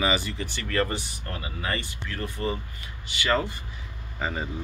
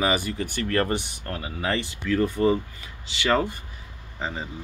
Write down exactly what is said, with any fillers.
As you can see, we have us on a nice beautiful shelf, and it